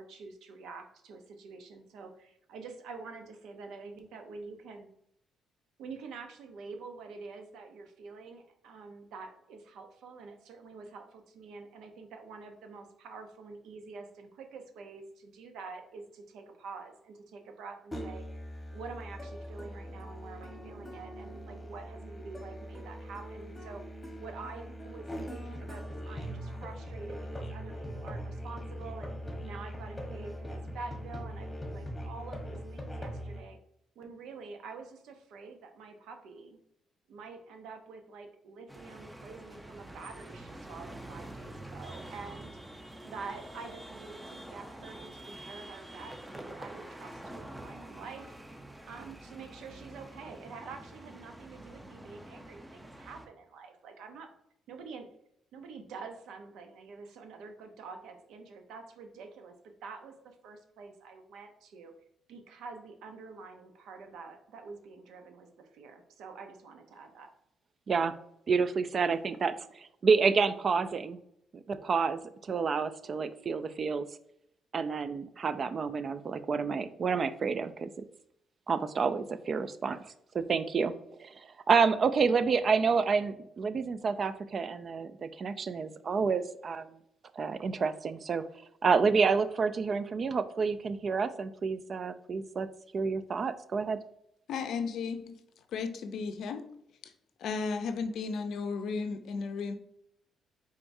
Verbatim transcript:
choose to react to a situation. So I just, I wanted to say that I think that when you can, when you can actually label what it is that you're feeling, um, that is helpful, and it certainly was helpful to me. And, and I think that one of the most powerful and easiest and quickest ways to do that is to take a pause and to take a breath and say, what am I actually feeling right now, and where am I feeling it, and like what has maybe like made that happen. So what I was thinking about was I am just frustrated because other people aren't responsible, and now I've got to pay this vet bill, and I made like all of these things yesterday, when really I was just afraid that my puppy might end up with like lithium poisoning from a battery installed in five days ago, and that I just needed to protect her and take care of our vet and my life um, to make sure she's okay. It had actually had nothing to do with me being angry. Things happen in life. Like I'm not, nobody in, nobody does something, like so another good dog gets injured. That's ridiculous. But that was the first place I went to, because the underlying part of that that was being driven was the fear. So I just wanted to add that. Yeah, beautifully said. I think that's, again, pausing, the pause to allow us to like feel the feels, and then have that moment of like, what am I, what am I afraid of? Because it's almost always a fear response. So thank you. Um, okay, Libby, I know I'm, Libby's in South Africa, and the, the connection is always um, uh, interesting. So uh, Libby, I look forward to hearing from you. Hopefully you can hear us, and please, uh, please let's hear your thoughts. Go ahead. Hi, Angie. Great to be here. I uh, haven't been on your room in a room